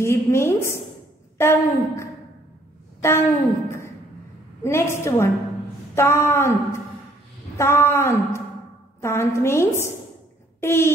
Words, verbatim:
Jeeb means tongue, tongue. Next one, tant, tant. Tant means teeth.